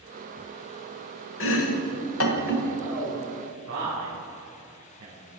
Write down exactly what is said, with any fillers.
Oh, five.